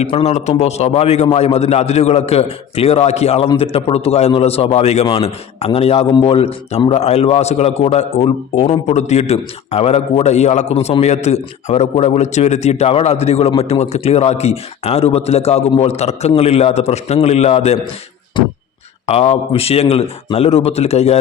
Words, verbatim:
വിൽപ്പന നടത്തുമ്പോൾ സ്വാഭാവികമായും അതിൻ്റെ അതിരുകളൊക്കെ ക്ലിയറാക്കി അളന്ന് തിട്ടപ്പെടുത്തുക എന്നുള്ളത് സ്വാഭാവികമാണ്. അങ്ങനെയാകുമ്പോൾ നമ്മുടെ അയൽവാസികളെ കൂടെ ഓർമ്മപ്പെടുത്തിയിട്ട് അവരെ കൂടെ ഈ അളക്കുന്ന സമയത്ത് അവരെ കൂടെ വിളിച്ചു വരുത്തിയിട്ട് അവരുടെ അതിരുകളും മറ്റുമൊക്കെ ക്ലിയറാക്കി ആ രൂപത്തിലേക്കാകുമ്പോൾ തർക്കങ്ങളില്ലാതെ പ്രശ്നങ്ങളില്ലാതെ ആ വിഷയങ്ങൾ നല്ല രൂപത്തിൽ കൈകാര്യം